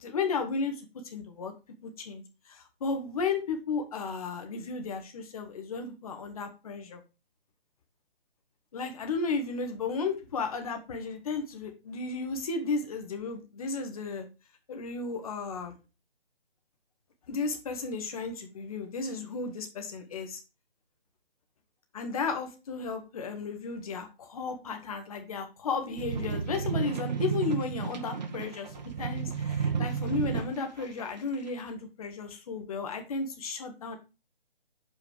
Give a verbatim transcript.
when they are willing to put in the work, people change. But when people uh reveal their true self is when people are under pressure. Like I don't know if you notice, but when people are under pressure, they tend to do you see this is the real this is the real uh this person is trying to be real. This is who this person is. And that often help um, reveal their core patterns, like their core behaviors. When somebody is on, even you when you're under pressure, sometimes, like for me, when I'm under pressure, I don't really handle pressure so well. I tend to shut down